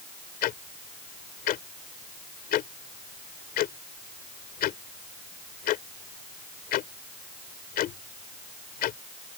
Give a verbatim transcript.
(no speech)